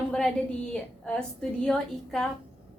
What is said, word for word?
Berada di uh, studio Ika